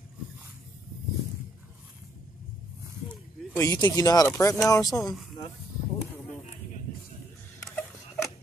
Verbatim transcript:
Wait, you think you know how to prep now or something? No.